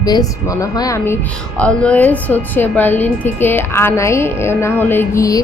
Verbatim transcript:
Best মনে হয়। আমি অলওয়েজ হচ্ছে বার্লিন থেকে আনাই, না হলে গিয়ে